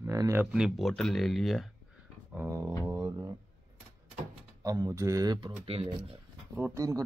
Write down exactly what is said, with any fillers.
मैंने अपनी बोतल ले ली है और अब मुझे प्रोटीन लेना है। प्रोटीन को